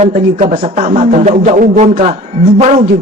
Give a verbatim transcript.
tagib ka basta tama ka, daug-daugon ka, bubaraw